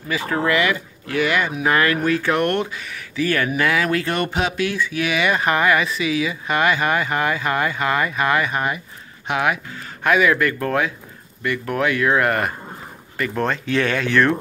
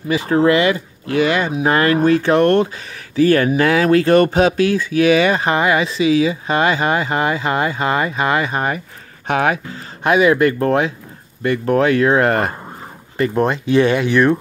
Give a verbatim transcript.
Mister Red, yeah, nine week old. The uh, nine week old puppies, yeah, hi, I see you. Hi, hi, hi, hi, hi, hi, hi, hi. Hi there, big boy. Big boy, you're a uh, big boy. Yeah, you.